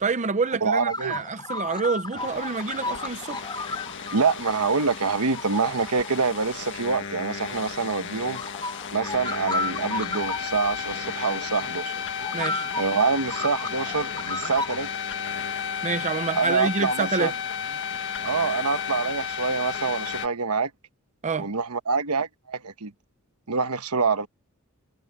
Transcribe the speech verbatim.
طيب ما انا بقول لك ان انا اغسل العربيه واظبطها قبل ما اجي لك اصلا الصبح. لا ما انا هقول لك يا حبيبي، طب ما احنا كده كده هيبقى لسه في وقت. يعني مثلا احنا مثلا اوديهم مثلا على قبل الظهر الساعه عشرة الصبح او الساعه حداشر. ماشي. لو عامل من الساعه حداشر للساعه تلاتة. ماشي. عمال ما يجي لك الساعه تلاتة. اه انا هطلع اريح شويه مثلا ولا اشوف هاجي معاك. اه ونروح هاجي هاجي معاك اكيد. نروح نغسلوا العربيه.